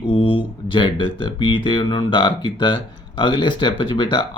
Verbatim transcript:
ਓ Z ਤੇ ਪੀ ਤੇ ਉਹਨਾਂ ਨੂੰ ਡਾਰਕ ਕੀਤਾ। ਅਗਲੇ ਸਟੈਪ 'ਚ ਬੇਟਾ